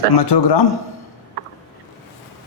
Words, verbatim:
መቶ ግራም